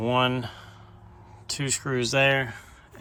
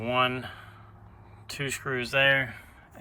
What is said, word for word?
One, two screws there.